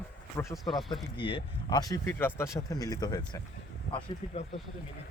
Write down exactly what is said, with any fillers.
প্রশস্ত রাস্তাটি গিয়ে আশি ফিট রাস্তার সাথে মিলিত হয়েছে। আশি ফিট রাস্তার সাথে মিলিত